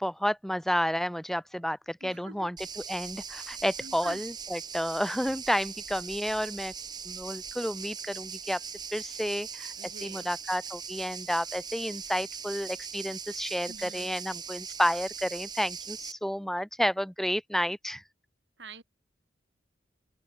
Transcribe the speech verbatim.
बहुत मज़ा आ रहा है मुझे आपसे बात करके। I don't want it to and at all, but time की कमी है और मैं बिल्कुल उम्मीद करूँगी कि आपसे फिर से ऐसी Mhm, मुलाकात होगी एंड आप ऐसे ही इंसाइटफुल एक्सपीरियंसेस शेयर करें mhm. एंड हमको इंस्पायर करें। Thank you so much. Have a great night. Thank